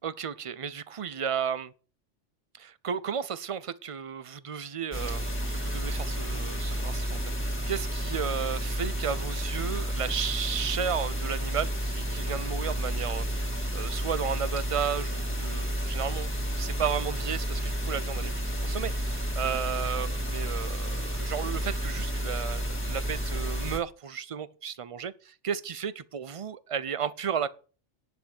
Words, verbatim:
OK, OK. Mais du coup, il y a, mmh, co comment ça se fait, en fait, que vous deviez, heu, que vous deviez faire ce ce principe, en fait? Qu'est-ce qui, heu, fait qu'à vos yeux, la chair de l'animal qui qui vient de mourir de manière, heu heu, soit dans un abattage ou généralement, c'est pas vraiment lié, c'est parce que, du coup, la viande, elle est plus consommée. Heu, mais, heu, genre, le fait que juste la la bête, heu, meure pour justement qu'on puisse la manger, qu'est-ce qui fait que pour vous, elle est impure à la